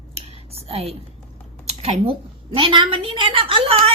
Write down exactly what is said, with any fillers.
ไอ้ไข่มุกแนะนำมันนี่แนะนำอร่อย